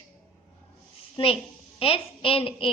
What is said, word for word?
Snake. S N A